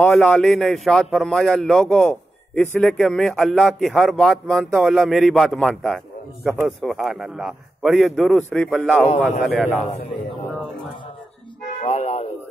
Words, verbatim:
मौला अली ने इरशाद फरमाया, लोगो इसलिए कि मैं अल्लाह की हर बात मानता हूँ, अल्लाह मेरी बात मानता है। कहो सुभान अल्लाह। पढ़िए दुरूद शरीफ, अल्लाहुम्मा सल्ली अला।